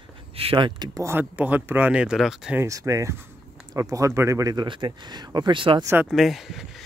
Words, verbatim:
शायद कि बहुत बहुत पुराने दरख्त हैं इसमें और बहुत बड़े बड़े दरख्त हैं। और फिर साथ साथ में